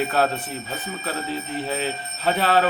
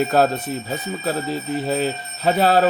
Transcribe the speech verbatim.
एकादशी भस्म कर देती है। हजारों